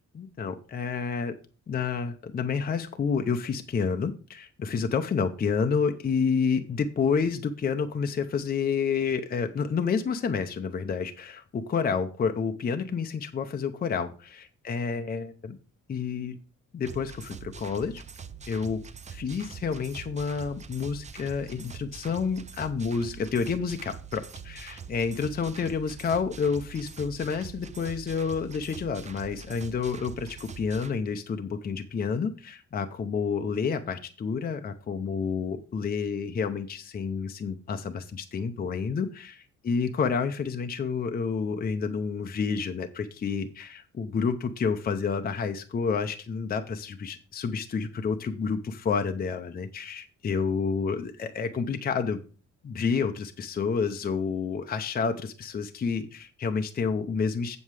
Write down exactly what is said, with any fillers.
Então, eh, na na minha high school eu fiz piano, eu fiz até o final piano e depois do piano eu comecei a fazer, eh, no no mesmo semestre na verdade, o coral, o cor o piano que me incentivou a fazer o coral. Eh, e depois que eu fui para o college, eu fiz realmente uma música introdução à música teoria musical, pronto. Eh, introdução à teoria musical eu fiz por um semestre, depois eu deixei de lado, mas ainda eu eu pratico piano, ainda estudo um pouquinho de piano, a como ler a partitura, a como ler realmente sem sem passar bastante tempo lendo. E coral infelizmente eu eu ainda não vejo, né, porque o grupo que eu fazia lá na high school, eu acho que não dá para subs substituir por outro grupo fora dela, né. Eu é é complicado ver outras pessoas ou achar outras pessoas que realmente tenham o mesmo es